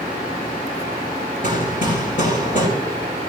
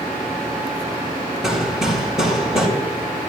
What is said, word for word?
(no speech)